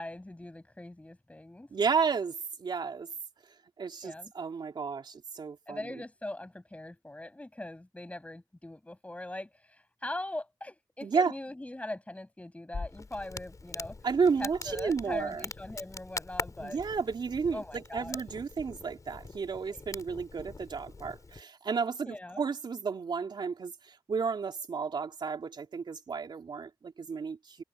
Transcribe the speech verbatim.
to do the craziest things. Yes, yes. It's just, yeah. oh my gosh, it's so funny. And then you're just so unprepared for it because they never do it before. Like, how, if yeah. you knew he had a tendency to do that, you probably would have, you know, I'd been watching him more on him or whatnot. But yeah, but he didn't oh like God. ever do things like that. He'd always been really good at the dog park. And I was like, yeah. of course, it was the one time because we were on the small dog side, which I think is why there weren't like as many cute